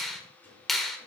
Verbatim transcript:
(no speech)